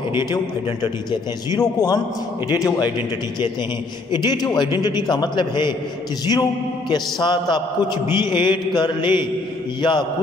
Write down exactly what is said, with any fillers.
Additive identity कहते हैं, zero को हम एडिटिव आइडेंटिटी कहते हैं। एडिटिव आइडेंटिटी का मतलब है कि ज़ीरो के साथ आप कुछ भी ऐड कर ले या